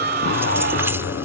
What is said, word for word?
(no speech)